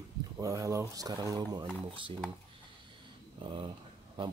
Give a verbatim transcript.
Well, hello, sekarang gue mau unboxing uh, lampu